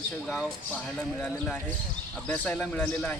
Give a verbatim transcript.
गाव पाहायला मिळालेलं आहे, अभ्यासायला मिळालेलं आहे.